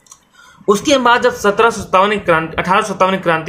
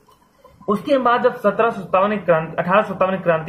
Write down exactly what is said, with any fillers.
उसके बाद जब सत्रह सौ सत्तावन की क्रांति अठारह सौ सत्तावन की क्रांति